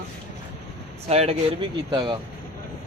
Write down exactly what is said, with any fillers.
Side gear we ਕੀਤਾਗਾ।